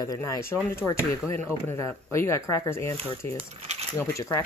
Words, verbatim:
the other night. Show them the tortilla. Go ahead and open it up. Oh, you got crackers and tortillas. You gonna put your crackers